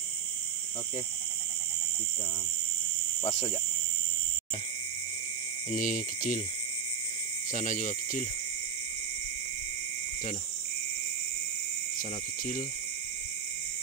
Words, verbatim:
Oke, kita pas saja. Ini kecil, sana juga kecil, sana sana kecil.